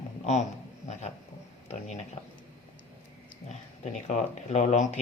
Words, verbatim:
หมุนอ้อมนะครับตัวนี้นะครับนะตัวนี้ก็เราลองเท